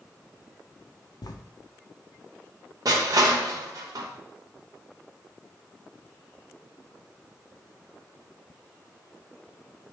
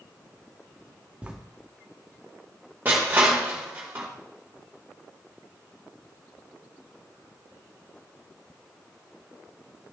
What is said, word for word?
(no speech)